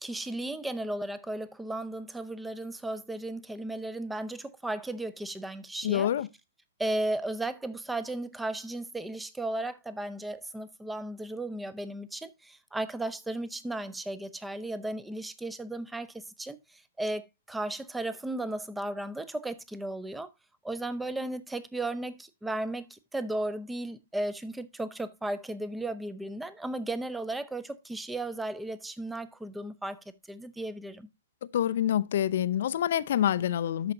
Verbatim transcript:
Kişiliğin genel olarak öyle kullandığın tavırların, sözlerin, kelimelerin bence çok fark ediyor kişiden kişiye. Doğru. Eee, özellikle bu sadece, hani, karşı cinsle ilişki olarak da bence sınıflandırılmıyor benim için. Arkadaşlarım için de aynı şey geçerli ya da, hani, ilişki yaşadığım herkes için, eee, karşı tarafın da nasıl davrandığı çok etkili oluyor. O yüzden, böyle, hani, tek bir örnek vermek de doğru değil, eee, çünkü çok çok fark edebiliyor birbirinden ama genel olarak öyle çok kişiye özel iletişimler kurduğumu fark ettirdi diyebilirim. Çok doğru bir noktaya değindin. O zaman en temelden alalım.